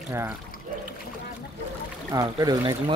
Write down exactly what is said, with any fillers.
À. À, cái đường này cũng mới